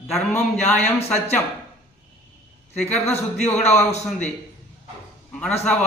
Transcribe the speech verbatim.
ధర్మం, న్యాయం, సత్యం, త్రికరణ శుద్ధి కూడా వస్తుంది. మనస